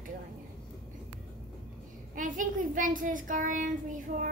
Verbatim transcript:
And I think we've been to this garden before.